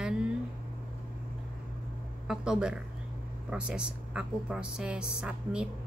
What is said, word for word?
Oktober proses aku proses submit